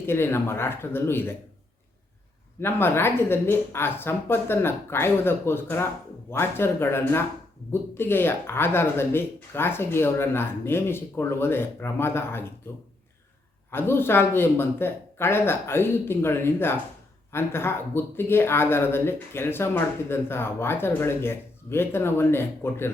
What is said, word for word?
ರೀತಿಯಲ್ಲಿ ನಮ್ಮ ರಾಷ್ಟ್ರದಲ್ಲೂ ಇದೆ. ನಮ್ಮ ರಾಜ್ಯದಲ್ಲಿ ಆ ಸಂಪತ್ತನ್ನು ಕಾಯುವುದಕ್ಕೋಸ್ಕರ ವಾಚರ್ಗಳನ್ನು ಗುತ್ತಿಗೆಯ ಆಧಾರದಲ್ಲಿ ಖಾಸಗಿಯವರನ್ನು ನೇಮಿಸಿಕೊಳ್ಳುವುದೇ ಪ್ರಮಾದ ಆಗಿತ್ತು. ಅದು ಸಾಲದು ಎಂಬಂತೆ ಕಳೆದ ಐದು ತಿಂಗಳಿನಿಂದ ಅಂತಹ ಗುತ್ತಿಗೆ ಆಧಾರದಲ್ಲಿ ಕೆಲಸ ಮಾಡುತ್ತಿದ್ದಂತಹ ವಾಚರ್ಗಳಿಗೆ ವೇತನವನ್ನೇ ಕೊಟ್ಟಿರಲಿಲ್ಲ.